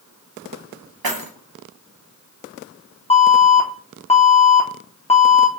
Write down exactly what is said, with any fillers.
(no speech)